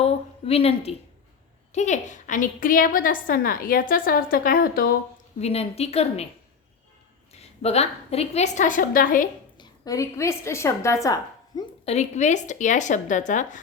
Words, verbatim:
विनंती. ठीक आहे. आणि क्रियापद असताना याचाच अर्थ काय होतो? विनंती करणे. बघा, रिक्वेस्ट हा शब्द आहे. रिक्वेस्ट शब्दाचा रिक्वेस्ट या शब्दाचा